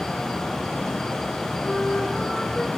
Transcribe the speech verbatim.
(no speech)